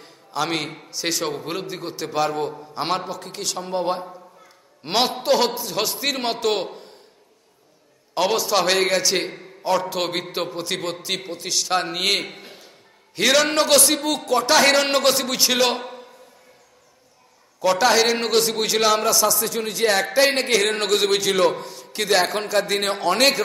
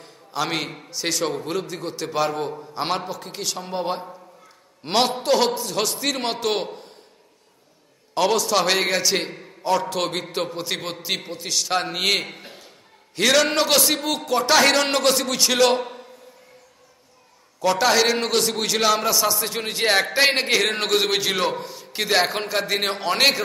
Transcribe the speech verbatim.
আমি সেই সব উপলব্ধি করতে পারবো, আমার পক্ষে কি সম্ভব হয়? মত্ত হস্তির মতো অবস্থা হয়ে গেছে, অর্থ বিত্ত প্রতিপত্তি প্রতিষ্ঠা নিয়ে। হিরণ্যকশিপু, কটা হিরণ্যকশিপু ছিল? কটা হিরণ্যকশিপু ছিল? আমরা শাস্ত্রে শুনেছি একটাই নাকি হিরণ্যকশিপু ছিল, কিন্তু এখনকার দিনে অনেক